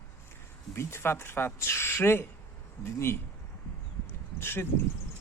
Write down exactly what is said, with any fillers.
Bitwa trwa trzy dni. Trzy dni.